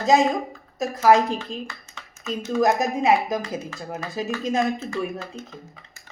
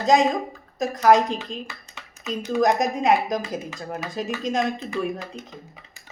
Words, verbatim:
যাই হোক, তো খাই ঠিকই, কিন্তু এক একদিন একদম খেতে ইচ্ছা করে না, সেদিন কিন্তু আমি একটু দই ভাতই খেয়ে